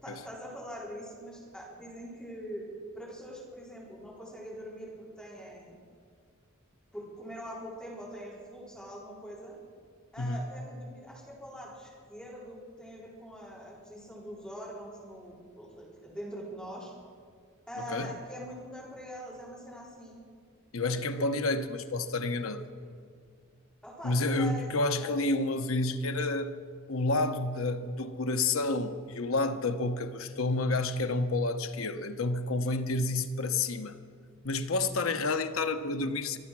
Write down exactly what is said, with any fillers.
Tá, estás a falar disso, mas ah, dizem que para pessoas que, por exemplo, não conseguem dormir porque têm, porque comeram há pouco tempo ou têm refluxo ou alguma coisa, ah, devem dormir, acho que é para o lado esquerdo, que tem a ver com a, a posição dos órgãos no, dentro de nós, ah, Ok. que é muito melhor para elas, é uma cena assim. Eu acho que é para o direito, mas posso estar enganado. Opá, Mas se eu, eu- calhar é porque eu acho que li uma isso. vez que era o lado da- do coração e o lado da boca do estômago, acho que eram para o lado esquerdo, então que convém teres isso para cima. Mas posso estar errado em estar a a dormir